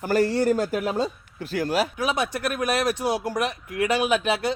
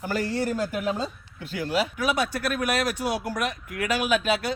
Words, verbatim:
നമ്മൾ ഈ ഒരു മെത്തേഡിൽ നമ്മൾ കൃഷി ചെയ്യുന്നത്. മറ്റുള്ള പച്ചക്കറി വിളയെ വെച്ച് നോക്കുമ്പോൾ കീടങ്ങളുടെ അറ്റാക്ക്